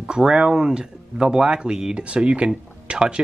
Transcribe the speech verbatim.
ground the black lead so you can touch it